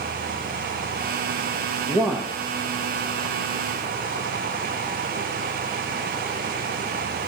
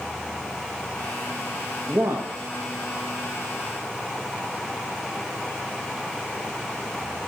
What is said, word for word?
One.